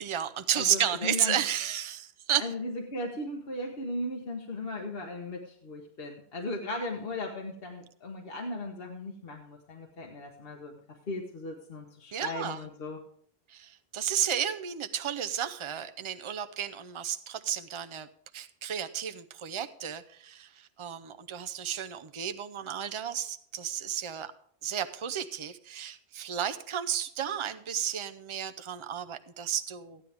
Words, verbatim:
Ja, und tut's Also, gar die nichts. dann also, diese kreativen Projekte, die nehme ich dann schon immer überall mit, wo ich bin. Also, grade im Urlaub, wenn ich dann irgendwelche anderen Sachen nicht machen muss, dann gefällt mir das immer so, im Café zu sitzen und zu schreiben Ja. und so. Das ist ja irgendwie 'ne tolle Sache, in den Urlaub gehen und machst trotzdem deine k kreativen Projekte, ähm, und du hast 'ne schöne Umgebung und all das. Das ist ja sehr positiv. Vielleicht kannst du da ein bisschen mehr dran arbeiten, dass du